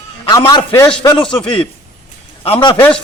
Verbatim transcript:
আমার fresh philosophy আমরা fresh